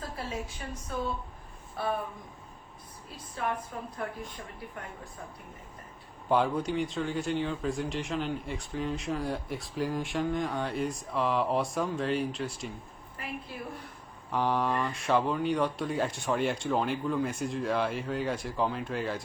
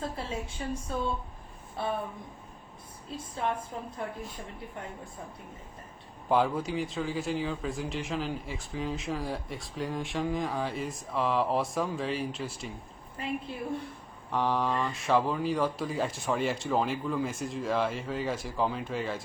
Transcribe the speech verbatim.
the collection, so um, it starts from thirteen seventy-five or something like that. Parvati Mitra লিখেছেন, your presentation and explanation uh, explanation uh, is uh, awesome, very interesting. Thank you. Shaborni Dotto, actually sorry actually অনেকগুলো message এ হয়ে গেছে, comment হয়ে গেছে।